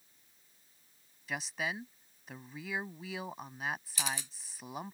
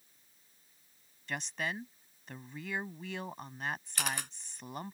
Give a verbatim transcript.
Just then, the rear wheel on that side slumped